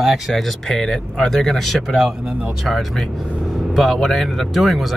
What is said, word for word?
Actually, I just paid it, or they're gonna ship it out and then they'll charge me. But what I ended up doing was